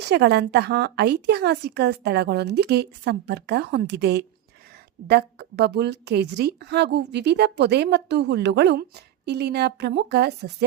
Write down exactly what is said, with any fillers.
ಪ್ರದೇಶಗಳಂತಹ ಐತಿಹಾಸಿಕ ಸ್ಥಳಗಳೊಂದಿಗೆ ಸಂಪರ್ಕ ಹೊಂದಿದೆ. ಡಕ್, ಬಬುಲ್, ಕೇಜ್ರಿ ಹಾಗೂ ವಿವಿಧ ಪೊದೆ ಮತ್ತು ಹುಲ್ಲುಗಳು ಇಲ್ಲಿನ ಪ್ರಮುಖ ಸಸ್ಯ